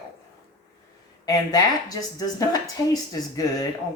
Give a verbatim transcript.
And that just does not taste as good on